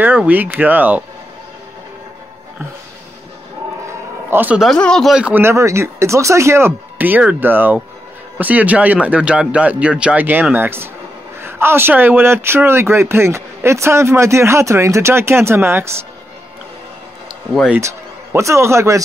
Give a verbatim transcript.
Here we go. Also, doesn't it look like whenever you... It looks like you have a beard, though. Let's see your, Gigant, your Gigantamax. I'll show you with a truly great pink. It's time for my dear Hatterene to Gigantamax. Wait. What's it look like when it's